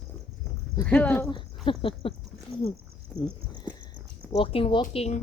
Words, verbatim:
Hello. Walking, walking.